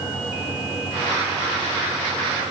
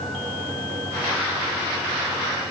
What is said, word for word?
(no speech)